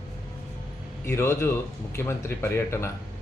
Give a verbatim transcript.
ఈరోజు ముఖ్యమంత్రి పర్యటన